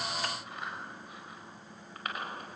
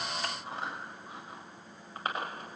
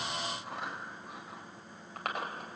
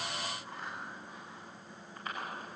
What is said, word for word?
(no speech)